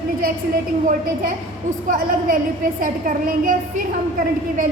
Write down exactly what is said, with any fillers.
अपनी जो एक्सीलेटिंग वोल्टेज है उसको अलग वैल्यू पे सेट कर लेंगे और फिर हम करंट की वैल्यू